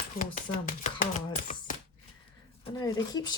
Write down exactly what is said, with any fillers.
pull some cards. I know, they keep